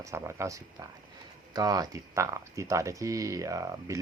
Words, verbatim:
สามร้อยเก้าสิบบาทก็ติดต่อติดต่อได้ที่บิล